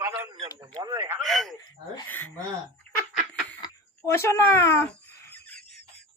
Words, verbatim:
ও শোনা